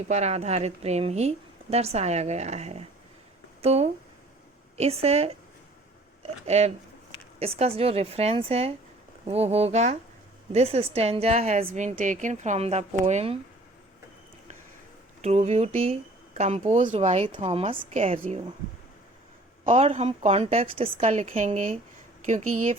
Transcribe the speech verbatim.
पर आधारित प्रेम ही दर्शाया गया है। तो इस इसका जो रेफरेंस है वो होगा, this stanza has been taken from the poem true beauty composed by Thomas Cairo. और हम कॉन्टेक्स्ट इसका लिखेंगे क्योंकि ये